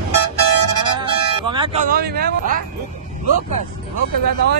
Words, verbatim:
Ah, como é que é o nome mesmo? Ah? Lucas? Lucas é da onde?